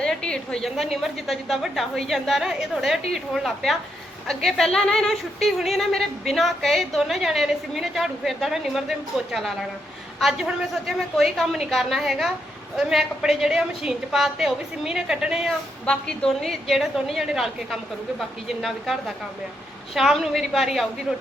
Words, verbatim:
ਜਿਹਾ ਢੀਠ ਹੋ ਜਾਂਦਾ। ਨਿਮਰ ਜਿੱਦਾਂ ਜਿੱਦਾਂ ਵੱਡਾ ਹੋਈ ਜਾਂਦਾ ਨਾ ਇਹ ਥੋੜਾ ਜਿਹਾ ਢੀਠ ਹੋਣ ਲੱਗ ਪਿਆ। ਅੱਗੇ ਪਹਿਲਾਂ ਨਾ ਇਹਨਾਂ ਛੁੱਟੀ ਹੋਣੀ ਨਾ ਮੇਰੇ ਬਿਨਾਂ ਕਹੇ ਦੋਨੇ ਜਾਣਿਆਂ ਨੇ ਸਿੰਮੀ ਨੇ ਝਾੜੂ ਫੇਰਦਾ ਨਾ ਨਿਮਰ ਦੇ ਪੋਚਾ ਲਾ ਲੈਣਾ। ਅੱਜ ਹੁਣ ਮੈਂ ਸੋਚਿਆ ਮੈਂ ਕੋਈ ਕੰਮ ਨਹੀਂ ਕਰਨਾ ਹੈਗਾ। ਮੈਂ ਕੱਪੜੇ ਜਿਹੜੇ ਆ ਮਸ਼ੀਨ 'ਚ ਪਾਤੇ ਉਹ ਵੀ ਸਿੰਮੀ ਨੇ ਕੱਢਣੇ ਆ। ਬਾਕੀ ਦੋਨੇ ਜਿਹੜੇ ਦੋਨੇ ਜਾਣੇ ਰਲ ਕੇ ਕੰਮ ਕਰੂਗੇ। ਬਾਕੀ ਜਿੰਨਾ ਵੀ ਘਰ ਦਾ ਕੰਮ ਆ ਸ਼ਾਮ ਨੂੰ ਮੇਰੀ ਵਾਰੀ ਆਊਗੀ ਰੋਟੀ